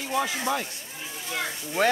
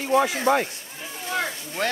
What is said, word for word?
Washing bikes? Well